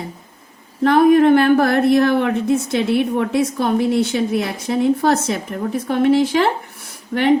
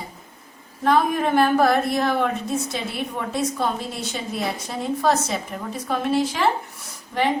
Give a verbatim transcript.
Now you remember, you have already studied what is combination reaction in first chapter. What is combination? When